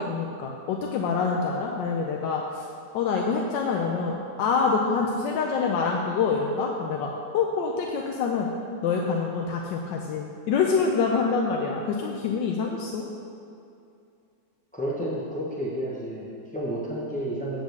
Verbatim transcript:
그러니까 어떻게 말하는 줄 알아? 만약에 내가 어 나 이거 했잖아 이러면 아 너 그거 한 두세 달 전에 말한 그거 이럴까? 그럼 내가 어 그걸 어떻게 기억했어 하면 너의 반응은 다 기억하지 이런 식으로 대답을 한단 말이야. 그래서 좀 기분이 이상했어. 그럴 때는 그렇게 얘기하지. 기억 못하는 게 이상해서